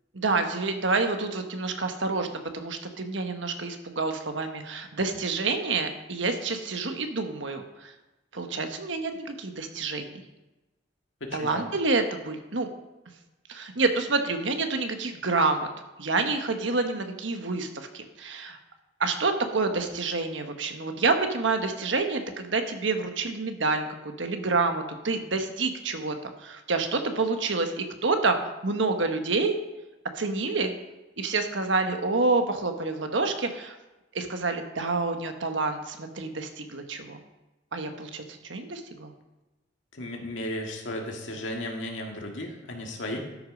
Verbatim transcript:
Да, тебе давай вот тут вот немножко осторожно, потому что ты меня немножко испугал словами "достижения", и я сейчас сижу и думаю: получается, у меня нет никаких достижений. Почему? Таланты ли это были? Ну, нет, ну смотри, у меня нету никаких грамот, я не ходила ни на какие выставки. А что такое достижение вообще? Ну вот я понимаю, достижение- это когда тебе вручили медаль какую-то или грамоту, ты достиг чего-то, у тя что-то получилось, и кто-то, много людей оценили, и все сказали: "О!" Похлопали в ладошки и сказали: "Да, у неё талант, смотри, достигла чего". А я, получается, чё не достигла? Ты ме меряешь своё достижение мнением других, а не своим?